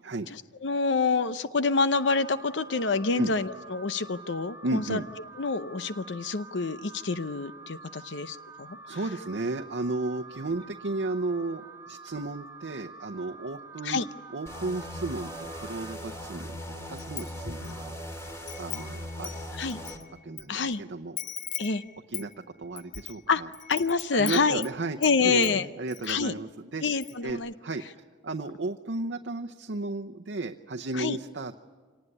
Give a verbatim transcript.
じゃ、はい。その、そこで学ばれたことっていうのは、現うん。在のそのお仕事、コンサルうんうん。ティングのお仕事にすごく生きてるっていう形ですか？そうですね。あの、基本的にあの、質問って、あの、オープンはい。オープン質問とクローズド質問ってふたつの質問が、あの、あるはい。わけなんですはい。けども、ええ。お気になったことおありでしょうあ、か？あります。はい。ありますよね。はい。ええええええ、あええ。りがとうごはい。ざいます。で、いえ、とんでもえないす。はい。あの、オープン型の質問で初めはい。にスター